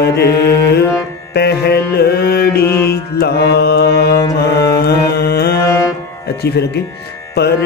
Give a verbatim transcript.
पहलड़ी लावा। अच्छी फिर अगे पर